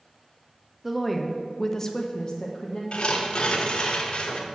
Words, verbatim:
The lawyer, with a swiftness that could never be